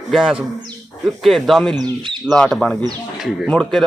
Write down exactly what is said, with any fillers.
Gas ਕੇ ਇਦਾਂ ਵੀ ਲਾਟ ਬਣ ਗਈ। ਠੀਕ ਹੈ। ਮੁੜ ਕੇ